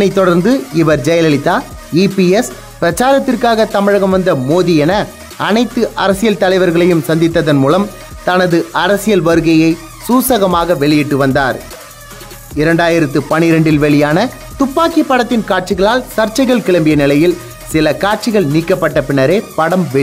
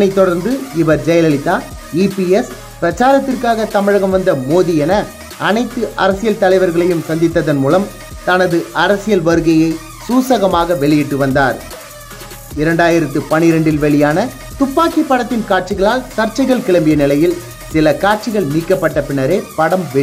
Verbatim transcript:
இதனைத் தொடர்ந்து இவர் ஜெயலலிதா, இபிஎஸ், பிரச்சாரத்திற்காக தமிழகம் வந்த மோடி என அனைத்து அரசியல் தலைவர்களையும் சந்தித்ததன் மூலம் தனது அரசியல் வருகையை சூசகமாக வெளியிட்டு வந்தார். இரண்டாயிரத்து பனிரெண்டில் வெளியான துப்பாக்கி படத்தின் காட்சிகளால் சர்ச்சைகள் கிளம்பிய நிலையில் சில காட்சிகள் நீக்கப்பட்ட பின்னரே படம்